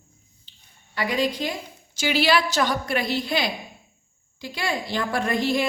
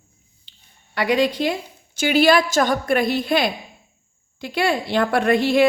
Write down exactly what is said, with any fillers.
आगे देखिए, चिड़िया चहक रही है। ठीक है, यहाँ पर रही है